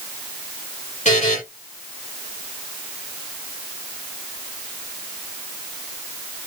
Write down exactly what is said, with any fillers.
(no speech)